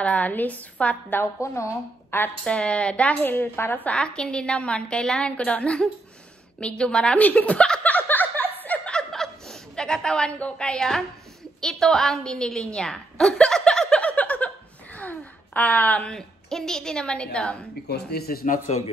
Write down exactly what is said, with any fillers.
Para less fat daw ko, no? At uh, dahil para sa akin din naman, kailangan ko daw ng medyo maraming paas sa katawan ko. Kaya, ito ang binili niya. um, hindi din naman ito. Yeah, because this is not so good.